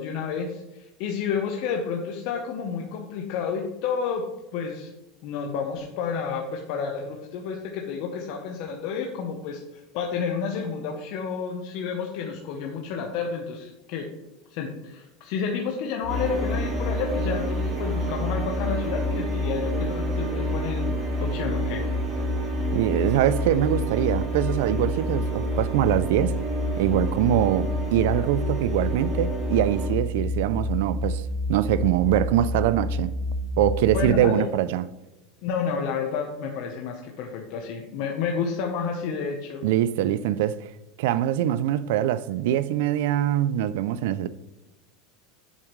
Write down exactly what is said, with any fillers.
de una vez. Y si vemos que de pronto está como muy complicado y todo, pues nos vamos para, pues para el justo este que te digo que estaba pensando ir, como pues para tener una segunda opción, si vemos que nos cogió mucho la tarde, entonces que se, si sentimos que ya no vale la pena ir por allá, pues ya entonces pues buscamos algo acá en la ciudad, que diría yo que es buena opción, ¿ok? Y ¿sabes qué me gustaría? Pues o sea, igual si te ocupas como a las diez, igual como ir al rooftop igualmente, y ahí sí decir si vamos o no, pues no sé, como ver cómo está la noche, o quieres bueno, ir de una para allá. No, no, la verdad me parece más que perfecto así. Me, me gusta más así, de hecho. Listo, listo. Entonces, quedamos así, más o menos para las diez y media. Nos vemos en ese,